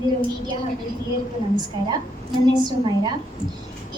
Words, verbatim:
Media ಹಾಗೂ ಹಿರಿಯರಿಗೂ ನಮಸ್ಕಾರ. ನನ್ನ ಹೆಸರು ಮೈರಾ.